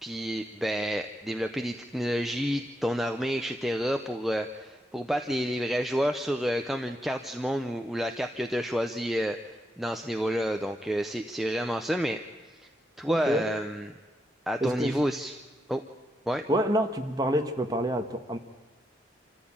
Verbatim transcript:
puis ben développer des technologies, ton armée, et cetera pour, euh, pour battre les, les vrais joueurs sur euh, comme une carte du monde ou, ou la carte que tu as choisie euh, dans ce niveau-là. Donc euh, c'est c'est vraiment ça, mais toi, okay. euh, à ton niveau aussi. Oh, ouais. Ouais, non, tu peux parler, tu peux parler à ton. À...